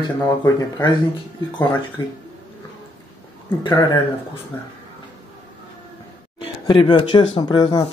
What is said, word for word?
Новогодние праздники и корочкой. Икра реально вкусная. Ребят, честно признаться,